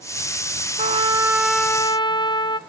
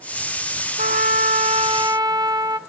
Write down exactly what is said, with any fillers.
(no speech)